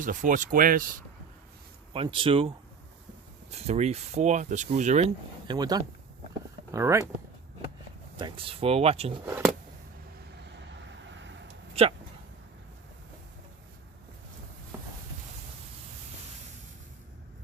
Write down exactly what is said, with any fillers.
the four squares. One, two, three, four. The screws are in, and we're done. All right. Thanks for watching. Ciao.